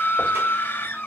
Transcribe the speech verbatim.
(no speech)